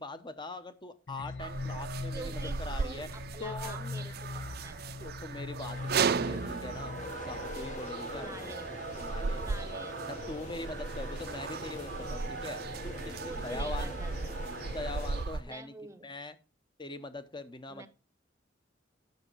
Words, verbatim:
बात बता, अगर तू आर्ट एंड क्राफ्ट में मेरी मदद करा रही है तो मेरे तो, तो मेरी बात है ना, सब कोई बोलेगी जब तू मेरी मदद कर तो मैं भी तेरी मदद करता हूँ, ठीक है। तू इतनी दयावान दयावान तो है नहीं कि मैं तेरी मदद कर बिना मत